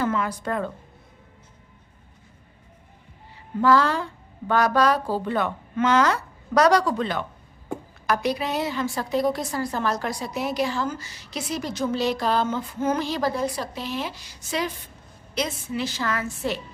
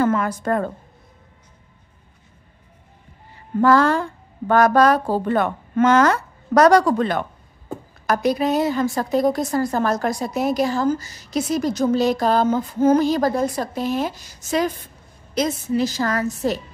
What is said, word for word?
मास्पेड़ो माँ बाबा को बुलाओ, माँ बाबा को बुलाओ। आप देख रहे हैं हम सख्ते को किस तरह इस्तेमाल कर सकते हैं कि हम किसी भी जुमले का मफ़हूम ही बदल सकते हैं सिर्फ इस निशान से।